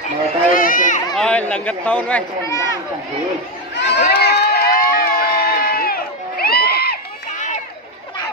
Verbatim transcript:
Ôi là ngật thôn đây.